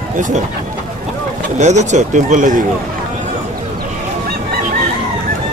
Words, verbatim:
अच्छा ले दे टेम्पल ले जाएगा।